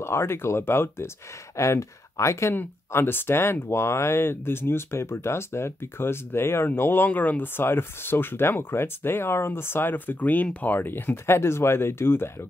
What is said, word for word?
article about this. And I can understand why this newspaper does that, because they are no longer on the side of the Social Democrats, they are on the side of the Green Party, and that is why they do that.